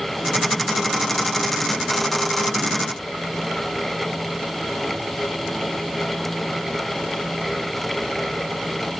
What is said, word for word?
(no speech)